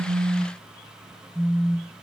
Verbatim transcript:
(no speech)